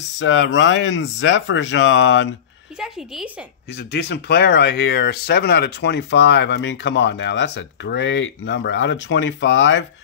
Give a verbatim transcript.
Uh, Ryan Zeferjan. He's actually decent. He's a decent player, I hear. seven out of twenty-five. I mean, come on now. That's a great number. Out of twenty-five,